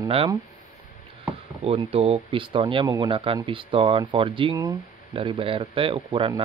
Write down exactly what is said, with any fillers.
enam. Untuk pistonnya menggunakan piston forging dari B R T ukuran